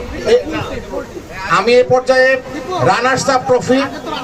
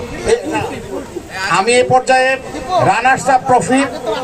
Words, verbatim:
আমি এই পর্যায়ে রানার্স আপ ট্রফি